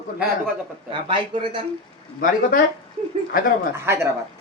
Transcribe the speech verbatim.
হ্যাঁ যোগাযোগ করতে হবে। বাই করে দেন। বাড়ি কোথায়? হায়দ্রাবাদ। হায়দ্রাবাদ।